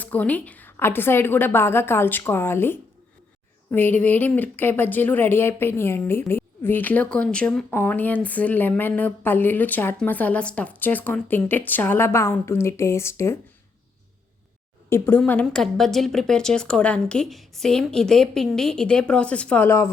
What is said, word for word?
వేసుకొని అటు సైడ్ కూడా బాగా కాల్చుకోవాలి. వేడి వేడి మిరపకాయ బజ్జీలు రెడీ అయిపోయినాయండి. వీటిలో కొంచెం ఆనియన్స్, లెమన్, పల్లీలు, చాట్ మసాలా స్టఫ్ చేసుకొని తింటే చాలా బాగుంటుంది టేస్ట్. ఇప్పుడు మనం కట్ బజ్జీలు ప్రిపేర్ చేసుకోవడానికి సేమ్ ఇదే పిండి ఇదే ప్రాసెస్ ఫాలో అవ్వాలి.